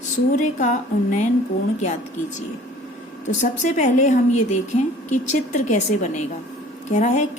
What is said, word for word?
सूर्य का उन्नयन कोण ज्ञात कीजिए। तो सबसे पहले हम ये देखें कि चित्र कैसे बनेगा। कह रहा है